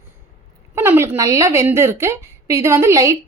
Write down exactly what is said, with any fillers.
இப்போ நம்மளுக்கு நல்லா வெந்து இருக்குது. இப்போ இது வந்து லைட்